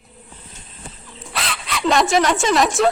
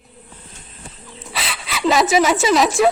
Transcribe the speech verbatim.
নাচো নাচো নাচো।